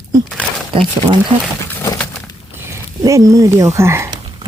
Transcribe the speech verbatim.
ตาสะออนครับเว้นมือเดียวค่ะ